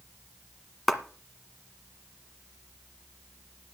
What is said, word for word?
(no speech)